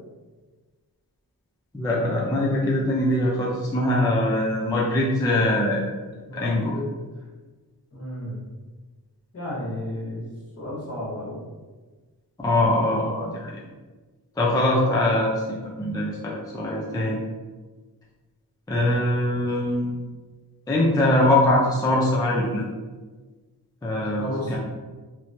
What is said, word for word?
لا لا، ملكة كده تاني ليها خالص، اسمها مارجريت آه، انجو. اه اه اه، دي حقيقة. طب خلاص، تعالى سيبك من ده، نسألك سؤال تاني. أم... امتى وقعت الثورة الصناعية الأولى؟ أه يعني